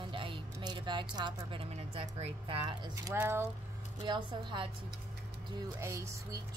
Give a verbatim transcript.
And I made a bag topper, but I'm going to decorate that as well. We also had to do a sweet